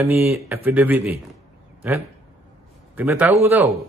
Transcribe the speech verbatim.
Ni affidavit ni. Kan? Kena tahu tau.